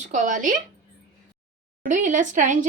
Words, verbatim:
వేసుకోవాలి. ఇప్పుడు ఇలా స్ట్రైన్